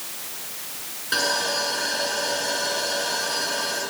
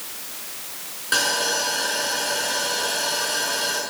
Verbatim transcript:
(no speech)